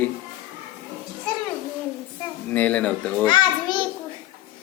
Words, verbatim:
नेले नव्हतं.